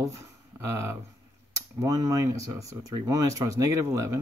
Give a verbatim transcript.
Uh, one minus, so, so three. one minus twelve is negative eleven.